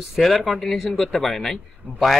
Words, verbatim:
seller continuation করতে পারে নাই, বায়ার